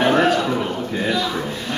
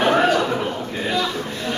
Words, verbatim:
That's cool. Okay, that's cool.